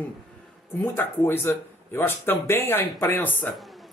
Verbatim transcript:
com muita coisa. Eu acho que também a imprensa